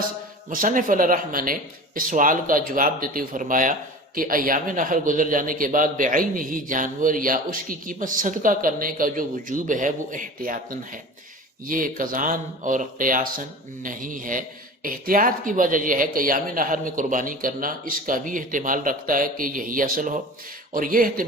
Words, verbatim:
मुसन्निफ अलैहिर्रहमा ने इस सवाल का जवाब देते हुए फरमाया कि अय्याम नहर गुजर जाने के बाद बेअैन ही जानवर या उसकी कीमत सदका करने का जो वजूब है वो एहतियातन है, ये कज़ान और क़ियासन नहीं है। एहतियात की वजह यह है कि अय्याम नहर में कुर्बानी करना इसका भी एहतिमाल रखता है कि यही असल हो, और ये